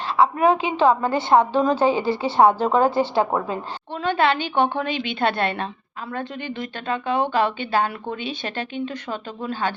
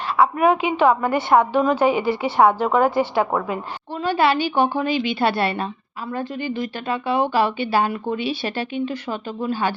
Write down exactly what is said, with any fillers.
আপনারাও কিন্তু আপনাদের সাধ্য অনুযায়ী এদেরকে সাহায্য করার চেষ্টা করবেন। কোনো দানই কখনোই বৃথা যায় না। আমরা যদি দুইটা টাকাও কাউকে দান করি সেটা কিন্তু শতগুণ হাজার